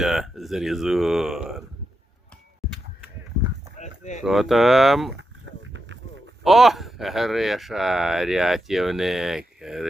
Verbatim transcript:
Зарезон. Що там? О, Гриша, рятівник.